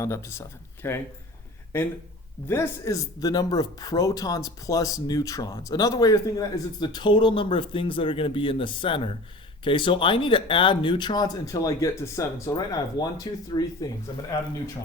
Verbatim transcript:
round up to seven. Okay, and this is the number of protons plus neutrons. Another way of thinking of that is it's the total number of things that are going to be in the center. Okay, so I need to add neutrons until I get to seven. So right now I have one, two, three things. I'm going to add a neutron.